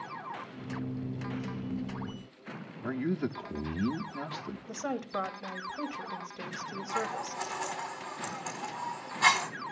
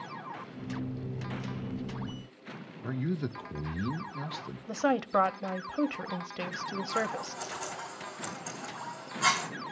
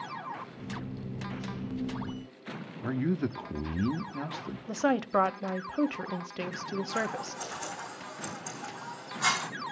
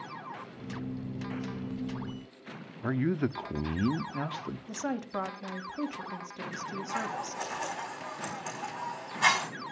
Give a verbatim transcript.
Are you the queen? asked the... The sight brought my poacher instincts to the surface.